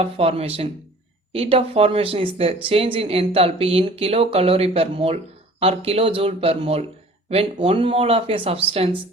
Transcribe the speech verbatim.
of formation. Heat of formation is the change in enthalpy in kilocalorie per mole or kilojoule per mole when one mole of a substance